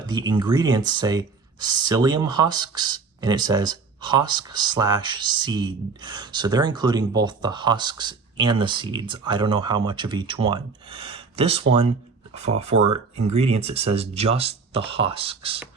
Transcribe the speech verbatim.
the ingredients say psyllium husks, and it says husk slash seed. So they're including both the husks and the seeds. I don't know how much of each one. This one, for, for ingredients, it says just the husks.